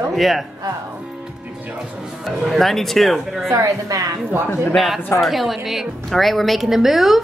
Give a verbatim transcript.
Yeah. Oh. ninety-two. Sorry, the math. The math is hard. Killing me. All right, we're making the move.